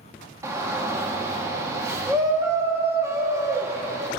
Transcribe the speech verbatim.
(no speech)